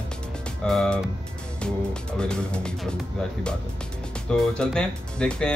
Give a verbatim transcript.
वो अवेलेबल होंगी, ज़रूर, जाहिर सी बात है। तो चलते हैं, देखते हैं